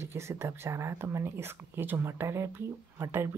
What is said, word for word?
तरीके से दब जा रहा है। तो मैंने इस ये जो मटर है भी मटर भी